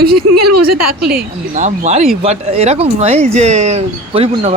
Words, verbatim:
single বসে থাকলে না মারি, বাট এরকম নয় যে পরিপূর্ণ